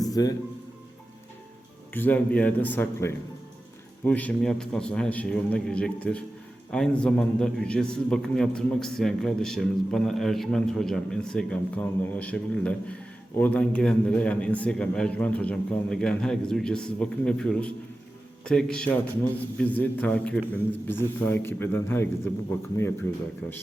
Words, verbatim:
Siz de güzel bir yerde saklayın. Bu işlemi yaptıktan sonra her şey yoluna girecektir. Aynı zamanda ücretsiz bakım yaptırmak isteyen kardeşlerimiz bana Ercüment Hocam Instagram kanalına ulaşabilirler. Oradan gelenlere, yani Instagram Ercüment Hocam kanalına gelen herkese ücretsiz bakım yapıyoruz. Tek şartımız bizi takip etmeniz. Bizi takip eden herkese bu bakımı yapıyoruz arkadaşlar.